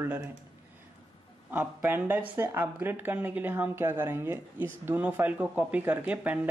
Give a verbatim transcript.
Folder है। आप pen drive से अपग्रेड करने के लिए हम क्या करेंगे, इस दोनों फाइल को कॉपी करके पेन